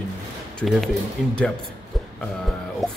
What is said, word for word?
to have an in-depth uh, of